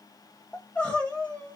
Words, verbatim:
(no speech)